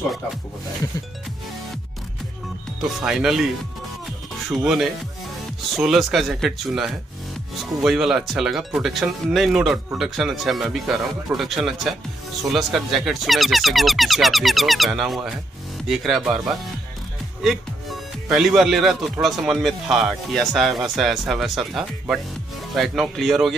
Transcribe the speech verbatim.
वक्त आपको बताएं। तो फाइनली शुभो ने सोलस का जैकेट चुना है, उसको वही वाला अच्छा लगा। प्रोटेक्शन नहीं, नो डाउट प्रोटेक्शन अच्छा है, मैं भी कह रहा हूँ प्रोटेक्शन अच्छा है। सोलस का जैकेट चुना है, जैसे कि वो पीछे आप देख रहे हो पहना हुआ है, देख रहा है बार बार। एक पहली बार ले रहा है तो थोड़ा सा मन में था कि ऐसा है वैसा ऐसा वैसा था, बट राइट नाउ क्लियर हो गया।